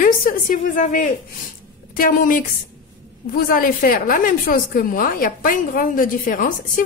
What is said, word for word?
plus, si vous avez Thermomix, vous allez faire la même chose que moi. Il n'y a pas une grande différence. Si